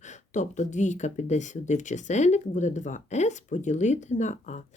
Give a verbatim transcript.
Тобто двійка піде сюди в чисельник, буде два ес поділити на А.